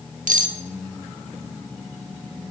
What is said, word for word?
(no speech)